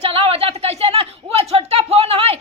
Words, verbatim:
चलाओ जात कैसे ना वो छोटका फोन है